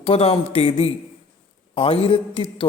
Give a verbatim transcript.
முப்பதாம் தேதி ஆயிரத்தி